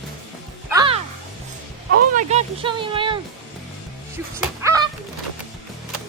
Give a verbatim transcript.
Ah! Oh my gosh, he shot me in my arm. Shoot, shoot. Ah!